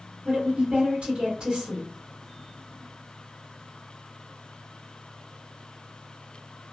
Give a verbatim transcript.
when it would be better to get to sleep.